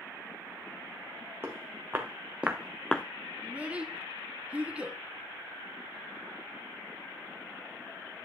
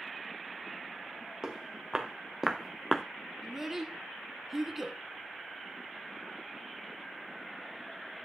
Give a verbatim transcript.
You ready? Here we go.